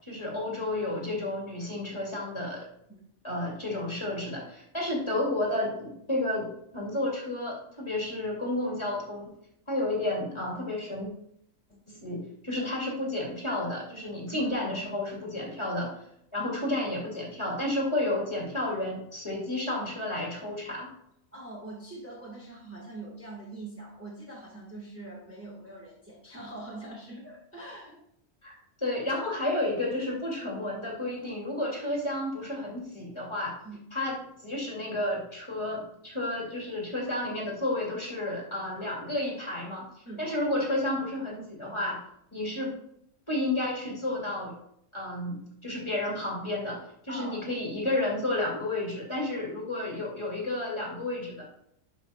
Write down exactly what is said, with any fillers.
就是欧洲有这种女性车厢的，呃，这种设置的。但是德国的这个乘坐车，特别是公共交通，它有一点啊、呃特别神奇，就是它是不检票的，就是你进站的时候是不检票的，然后出站也不检票，但是会有检票员随机上车来抽查。哦，我去德国的时候好像有这样的印象，我记得好像就是没有没有人检票，好像是。对，然后还有一个就是不成文的规定，如果车厢不是很挤的话，嗯它即使那个车车就是车厢里面的座位都是呃两个一排嘛，但嗯是如果车厢不是很挤的话，你是不应该去坐到嗯就是别人旁边的，就是你可哦以一个人坐两个位置，但是如果有有一个两个位置的。